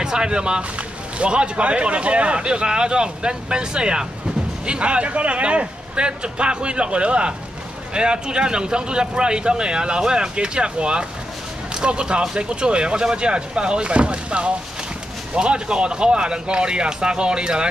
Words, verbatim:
菜的吗？我好一块五十块啊！你有看阿总，咱免洗啊！恁拍弄，这就拍开落去了啊！哎呀，煮只两汤，煮只布拉鱼汤的啊！老伙人加食寒，骨骨头、生骨脆啊！我想要食一百块、一百块、一百块。我好一块五十块啊，两块二啊，三块二啦。